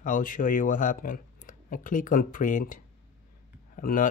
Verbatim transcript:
I'll show you what happened. I click on print. I'm not